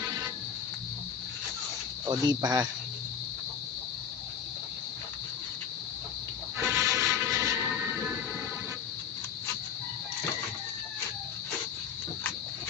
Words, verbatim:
O di pa.